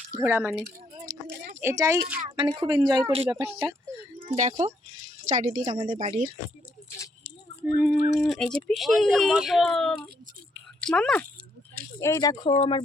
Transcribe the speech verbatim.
ঘোরা মানে এটাই, মানে খুব এনজয় করি ব্যাপারটা। দেখো চারিদিক আমাদের বাড়ির, এই যে পিসি মামা, এই দেখো আমার